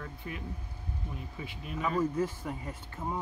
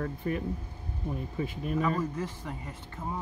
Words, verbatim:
Fitting when you push it in there. I believe this thing has to come on.